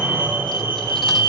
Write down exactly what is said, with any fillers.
(no speech)